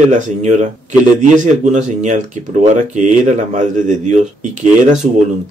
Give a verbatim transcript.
a la señora que le diese alguna señal que probara que era la Madre de Dios y que era su voluntad